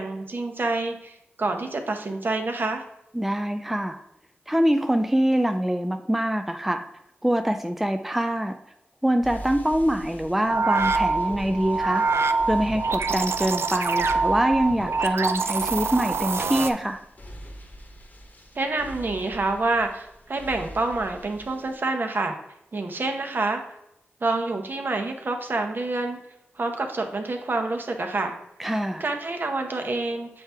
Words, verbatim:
จริงใจก่อนที่จะตัดสินใจนะคะได้ค่ะถ้ามีคนที่ลังเลมากๆอะค่ะกลัวตัดสินใจพลาดควรจะตั้งเป้าหมายหรือว่าวางแผนยังไงดีคะเพื่อไม่ให้กดดันเกินไปแต่ว่ายังอยากจะลองใช้ชีวิตใหม่เต็มที่อะค่ะแนะนำอย่างนี้นะคะว่าให้แบ่งเป้าหมายเป็นช่วงสั้นๆนะคะอย่างเช่นนะคะลองอยู่ที่ใหม่ให้ครบสามเดือนพร้อมกับจดบันทึกความรู้สึกอะค่ะค่ะการให้รางวัลตัวเอง